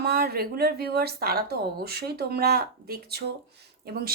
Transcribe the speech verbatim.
আমার regular viewers তারা তো অবশ্যই তোমরা দেখছো এবং